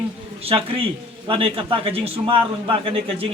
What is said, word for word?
Syakri, kanay kata kajing sumar lang ba kanay kajing